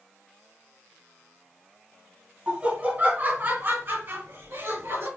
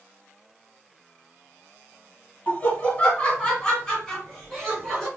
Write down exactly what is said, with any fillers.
(no speech)